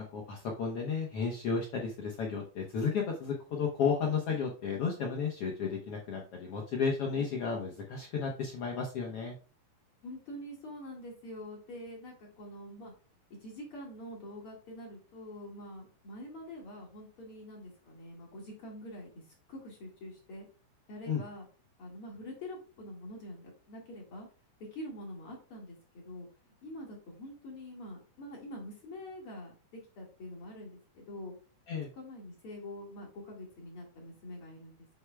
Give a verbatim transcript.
こうパソコンでね、編集をしたりする作業って続けば続くほど後半の作業ってどうしてもね、集中できなくなったり、モチベーションの維持が難しくなってしまいますよね。本当にそうなんですよ。で、なんかこの、まあ、いちじかんの動画ってなると、まあ、前までは本当に何ですかね、まあ、ごじかんぐらいですっごく集中してやれうん。ば、あのまあ、フルテロップのものじゃななければできるものもあったんですけど、今だと本当に、まあ、まあ、今娘ができたっていうのもあるんですけど、2ええ。日前に生後、まあ、ごかげつになった娘がいるんです